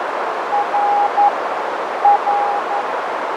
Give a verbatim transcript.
(no speech)